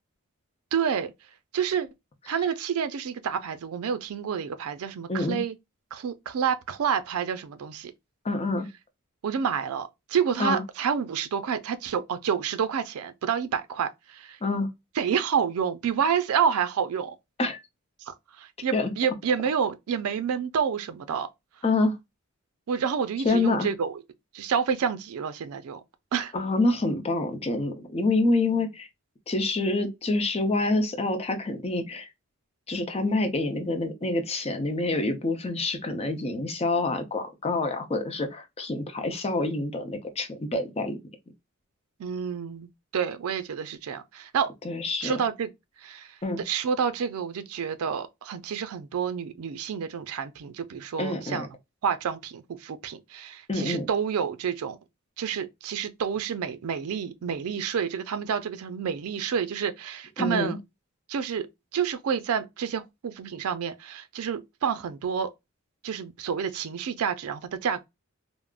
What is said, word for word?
对，就是它那个气垫就是一个杂牌子，我没有听过的一个牌子，叫什么 嗯 Clay Cl Clap Clap 还叫什么东西，嗯嗯我就买了，结果它嗯才五十多块，才九哦九十多块钱，不到一百块，嗯，贼好用，比 Y S L 还好用，也天呐，也也没有也没闷痘什么的，嗯，我然后我就一直天呐。用这个，我就消费降级了，现在就啊，那很棒，真的，因为因为因为其实就是 Y S L，它肯定就是它卖给你那个那个那个钱里面有一部分是可能营销啊、广告呀，或者是品牌效应的那个成本在里面。嗯，对，我也觉得是这样。那对，是，说到这，嗯说到这个，我就觉得很，其实很多女女性的这种产品，就比如说嗯嗯像化妆品、护肤品，其实嗯嗯，都有这种，就是其实都是美美丽美丽税，这个他们叫这个叫什么美丽税，就是他们嗯就是就是会在这些护肤品上面，就是放很多就是所谓的情绪价值，然后它的价